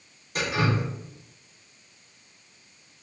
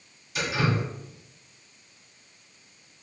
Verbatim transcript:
(no speech)